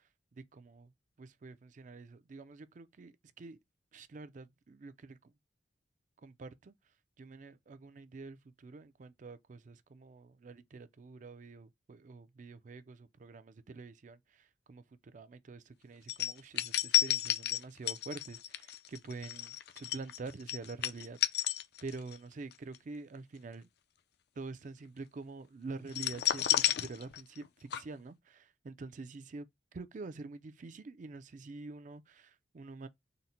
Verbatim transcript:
de cómo pues puede funcionar eso. Digamos, yo creo que es que sh, la verdad lo que le co- comparto, yo me ne- hago una idea del futuro en cuanto a cosas como la literatura o, video, o videojuegos o programas de televisión como Futurama y todo esto que uno dice como, uff, esas experiencias son demasiado fuertes que pueden suplantar ya sea la realidad. Pero no sé, creo que al final todo es tan simple como la realidad siempre supera la finci- ficción, ¿no? Entonces sí, sí, creo que va a ser muy difícil y no sé si uno, uno más